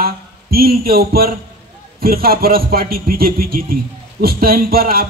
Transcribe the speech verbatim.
तीन के ऊपर फिरका परस्त पार्टी बीजेपी जीती। उस टाइम पर आप